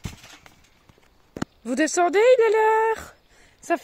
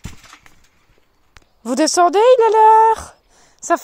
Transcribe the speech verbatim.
Vous descendez, il est l'heure. Ça fait